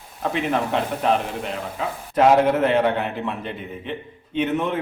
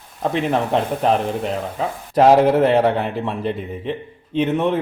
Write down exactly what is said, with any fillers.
അപ്പോൾ ഇനി നമുക്ക് അടുത്ത ചാറുകറി തയ്യാറാക്കാം. ചാറുകറി തയ്യാറാക്കാനായിട്ട് മൺചട്ടിയിലേക്ക് ഇരുന്നൂറ്